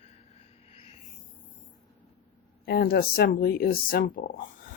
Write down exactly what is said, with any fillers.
And assembly is simple.